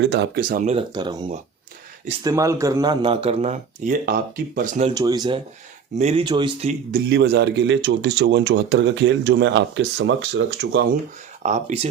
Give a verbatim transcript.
आपके सामने रखता रहूँगा। इस्तेमाल करना ना करना ये आपकी पर्सनल चॉइस है। मेरी चॉइस थी दिल्ली बाजार के लिए चौंतीस चौवन चौहत्तर का खेल, जो मैं आपके समक्ष रख चुका हूँ। आप इसे